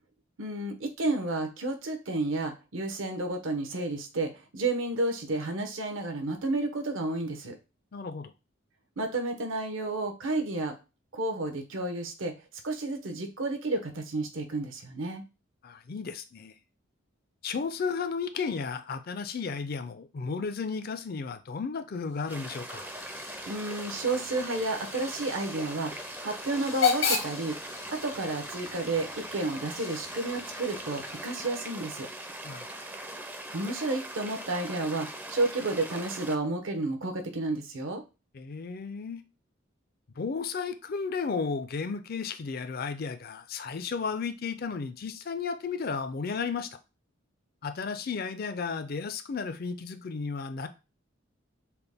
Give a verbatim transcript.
うん、意見は共通点や優先度ごとに整理して、住民同士で話し合いながらまとめることが多いんです。なるほど。まとめた内容を会議や広報で共有して、少しずつ実行できる形にしていくんですよね。あ、いいですね。少数派の意見や新しいアイディアも埋もれずに生かすにはどんな工夫があるんでしょうか？うん、少数派や新しいアイデアは発表の場を分けたり、後から追加で意見を出せる仕組みを作ると活かしやすいんです。なるほど。面白いと思ったアイデアは小規模で試す場を設けるのも効果的なんですよ。ええ。防災訓練をゲーム形式でやるアイデアが最初は浮いていたのに実際にやってみたら盛り上がりました。新しいアイデアが出やすくなる雰囲気作りにはな